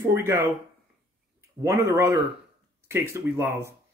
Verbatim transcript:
Before we go, one of the other cakes that we love